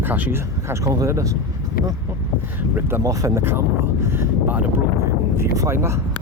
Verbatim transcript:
Cashes, cash converters. Rip them off in the camera by the broken viewfinder.